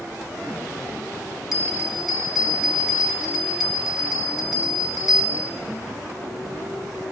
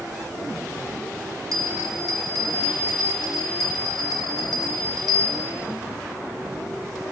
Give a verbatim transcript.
(no speech)